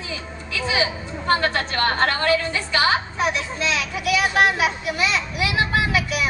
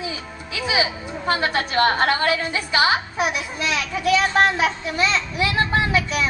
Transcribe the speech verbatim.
いつパンダたちは現れるんですか？そうですね、かぐやパンダ含め上野パンダくん、